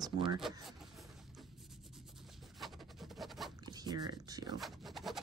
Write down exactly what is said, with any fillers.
it's more adherent to.